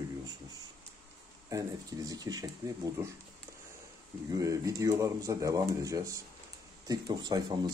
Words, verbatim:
Biliyorsunuz. En etkili zikir şekli budur. Videolarımıza devam edeceğiz. TikTok sayfamız